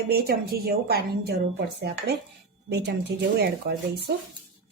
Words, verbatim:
બે ચમચી જેવું પાણીની જરૂર પડશે, આપણે બે ચમચી જેવું એડ કરી દઈશું।